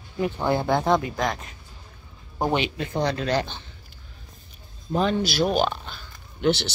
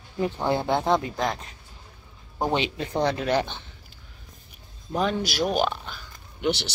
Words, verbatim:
Let me try a bath. I'll be back. But wait, before I do that, bonjour. This is